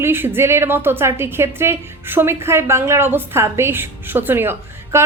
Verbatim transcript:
Police জেলের মতো চারটি ক্ষেত্রে সমীক্ষায় বাংলার অবস্থা বেশ শোচনীয়।